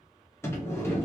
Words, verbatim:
(no speech)